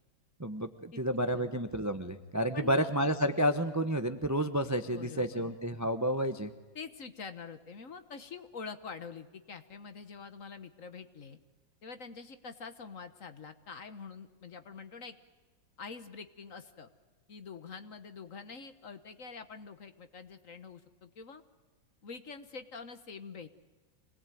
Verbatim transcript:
बघ तिथं किती छान. बऱ्यापैकी मित्र जमले. कारण की पण बऱ्याच मग माझ्यासारखे अजून कोणी होते ना, ते रोज बसायचे, दिसायचे, मग बरोबर. ते हावभाव व्हायचे. तेच विचारणार होते मी. मग कशी ओळख वाढवलीत, की कॅफेमध्ये जेव्हा तुम्हाला मित्र भेटले, तेव्हा त्यांच्याशी कसा संवाद साधला? काय म्हणून म्हणजे आपण म्हणतो ना, एक आईस ब्रेकिंग असतं, की दोघांमध्ये दोघांनाही कळतंय, की अरे आपण दोघं एकमेकांचे फ्रेंड होऊ शकतो किंवा we can sit on a same bench.